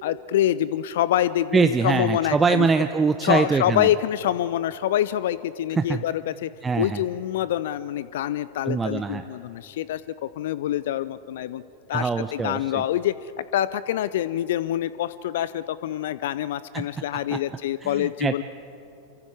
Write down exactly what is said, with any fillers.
আ craze এবং সবাই দেখবে ক্রেজি হ্যাঁ, হ্যাঁ। সমমনা সবাই একটা মানে বিষয়। খুব স উৎসাহিত এখানে। সবাই এখানে সমমনা। সবাই সবাইকে চিনে। কেউ কারো কাছে হ্যাঁ, ওই যে হ্যাঁ। উন্মাদনা মানে গানের তালে, তালে উন্মাদনা যে হ্যাঁ। উন্মাদনা সেটা আসলে কখনোই ভুলে যাওয়ার মতো না এবং তার সাথে অবশ্যই, গান অবশ্যই। গাওয়া। ওই যে একটা থাকে না যে নিজের মনে কষ্টটা আসলে তখন মনে হয় গানের মাঝখানে আসলে হারিয়ে যাচ্ছে এই কলেজ হ্যাঁ। জীবন